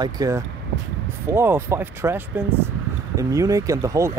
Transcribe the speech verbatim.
like uh, four or five trash bins in Munich, and the whole